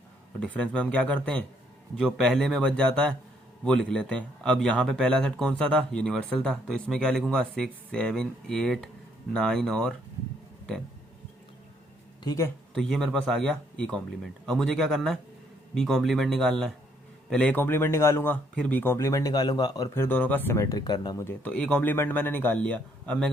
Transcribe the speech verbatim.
तो डिफरेंस में हम क्या करते हैं, जो पहले में बच जाता है वो लिख लेते हैं। अब यहाँ पे पहला सेट कौन सा था, यूनिवर्सल था, तो इसमें क्या लिखूंगा सिक्स सेवन एट नाइन और टेन। ठीक है, तो ये मेरे पास आ गया ई कॉम्प्लीमेंट। अब मुझे क्या करना है, बी कॉम्प्लीमेंट निकालना है। पहले ए कॉम्प्लीमेंट निकालूंगा, फिर बी कॉम्प्लीमेंट निकालूंगा और फिर दोनों का सिमेट्रिक करना है मुझे। तो ए कॉम्प्लीमेंट मैंने निकाल लिया। अब मैं